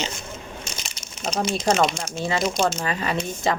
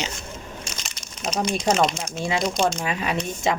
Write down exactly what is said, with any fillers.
แล้วก็มีขนมแบบนี้นะทุกคนนะอันนี้จ